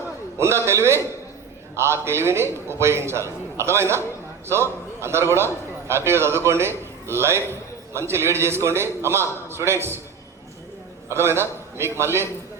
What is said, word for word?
ఉందా తెలివి? ఆ తెలివిని ఉపయోగించాలి. అర్థమైందా? సో అందరూ కూడా హ్యాపీగా చదువుకోండి, లైఫ్ మంచి లీడ్ చేసుకోండి. అమ్మా స్టూడెంట్స్ అర్థమైందా? మీకు మళ్ళీ